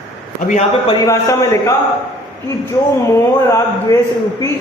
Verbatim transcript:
अब यहाँ पे परिभाषा में लिखा कि जो मोह राग द्वेष रूपी